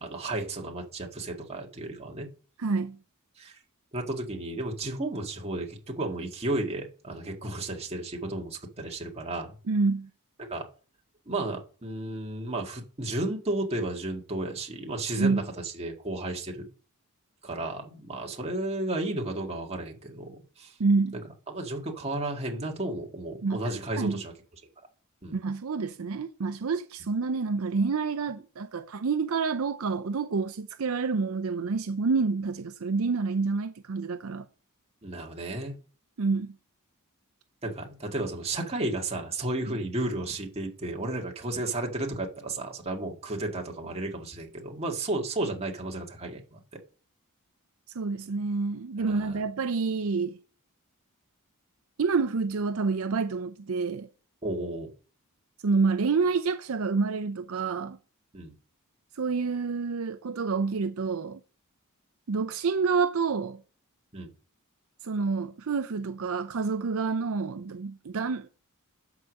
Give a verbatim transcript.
あのハイツなマッチアップ戦とかというよりかはね。はい。なった時に、でも地方も地方で結局はもう勢いであの結婚したりしてるし、子供も作ったりしてるから、うん、なんか、まあ、うーん、まあ、順当といえば順当やし、まあ、自然な形で交配してるから、うん、まあ、それがいいのかどうかは分からへんけど、うん、なんか、あんま状況変わらへんなと思う。まあ、同じ改造都市は結婚してるから。うん、まあ、そうですね。まあ、正直そんなね、なんか恋愛が、なんか他人からどうか、どうこう押し付けられるものでもないし、本人たちがそれでいいならいいんじゃないって感じだから。なるほどね。うん。なんか例えばその社会がさ、そういうふうにルールを敷いていて、俺らが強制されてるとかやったらさ、それはもうクーデターとかもあり得るかもしれんけど、まあそう、そうじゃない可能性が高いやん、今って。そうですね。でもなんかやっぱり、今の風潮は多分やばいと思ってて、おお。そのまあ恋愛弱者が生まれるとか、うん、そういうことが起きると、独身側と、うん、その夫婦とか家族側のだん